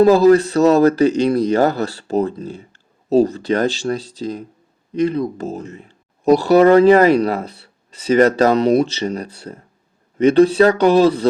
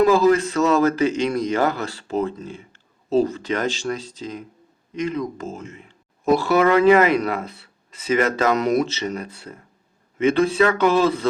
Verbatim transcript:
могли славити ім'я Господнє у вдячності і любові. Охороняй нас, свята мученице, від усякого зла.